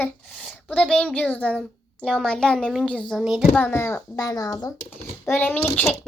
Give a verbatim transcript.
Bu da benim cüzdanım. Normalde annemin cüzdanıydı. Bana ben aldım. Böyle minik çekme